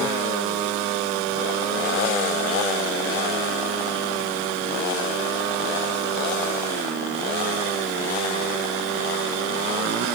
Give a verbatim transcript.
(no speech)